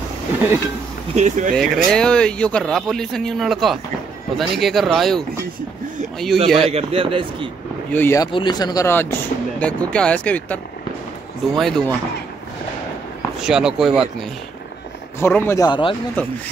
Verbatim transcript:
देख रहे हो यो कर रहा पॉल्यूशन यू लड़का, पता नहीं क्या कर रहा है यो यो ये कर दिया देश की यो ये पॉल्यूशन का राज। देखो क्या है इसके भीतर, धुआं ही धुआं। चलो कोई बात नहीं, और मजा आ रहा है इसमें तो।